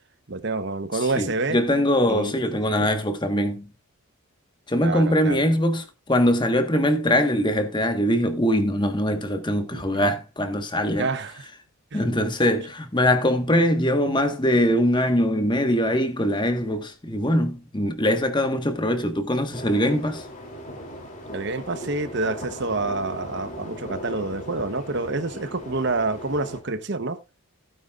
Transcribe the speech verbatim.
Lo tengo con, con Sí, yo U S B tengo, sí, y, yo tengo y una Xbox también. Yo me claro, compré mi claro. Xbox cuando salió el primer tráiler de G T A. Yo dije, uy, no, no, no, esto lo tengo que jugar cuando salga. Ya, Entonces me la compré, llevo más de un año y medio ahí con la Xbox y bueno, le he sacado mucho provecho. ¿Tú conoces el Game Pass? el Game Pass sí te da acceso a, a, a mucho catálogo de juegos, ¿no? Pero eso es, es como una, como una suscripción, ¿no?